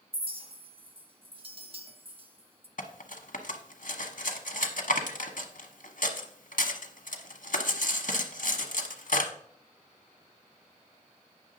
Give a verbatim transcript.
(no speech)